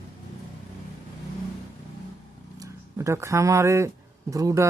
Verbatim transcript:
এটা খামারে ব্রুডার